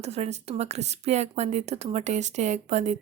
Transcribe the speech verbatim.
Friends ತುಂಬ ಕ್ರಿಸ್ಪಿಯಾಗಿ ಬಂದಿತ್ತು, ತುಂಬ ಟೇಸ್ಟಿಯಾಗಿ ಬಂದಿತ್ತು.